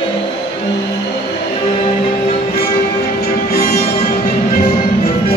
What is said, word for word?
(no speech)